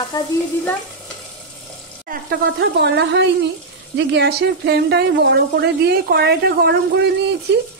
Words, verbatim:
ঢাকা দিয়ে দিলাম। একটা কথা বলা হয়নি যে গ্যাসের ফ্লেমটা আমি বড় করে দিয়ে কড়াইটা গরম করে নিয়েছি।